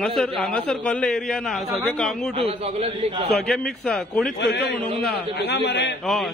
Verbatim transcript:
हांगासर हांगासर कसले एरिया ना, सगळे कांगूट सगळे मिक्स आहा, कोणीच खंयचो म्हणूंक ना. हय